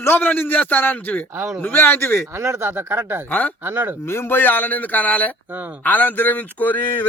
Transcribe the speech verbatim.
లోపల నేను చేస్తానంటివి నువ్వే అంటివి అన్నాడు తాత కరెక్ట్ అన్నాడు మేము పోయి వాళ్ళని కనాలే వాళ్ళని ద్రవించుకొని